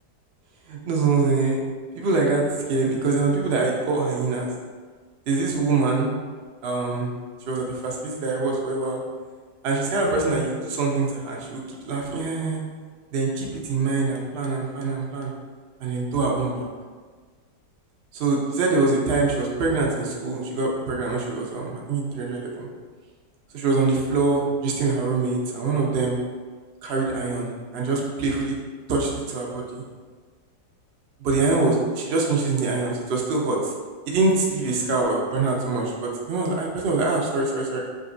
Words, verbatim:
Those ones, eh, people like that scared because there were people that I call hyenas. There's this woman, um, she was at the facility that I was for a while, and she's the kind of person that you do something to her, she will keep laughing, eh, then keep it in mind and plan and plan and plan, and then do her own back. So, she said there was a time she was pregnant in school, she got pregnant when she was, um, I think, three hundred level. So she was on the floor, just with her roommates, and one of them carried iron and just playfully touched it to her body. But the iron was, she just finished using the iron, so it was still hot. It didn't leave a scar or burn out too much, but you know, the person was like, ah, sorry, sorry, sorry.